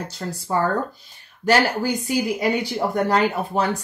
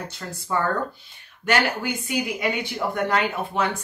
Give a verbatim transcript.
transpire. Then we see the energy of the Nine of Wands